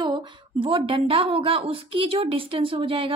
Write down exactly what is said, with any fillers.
तो वो डंडा होगा उसकी जो डिस्टेंस हो जाएगा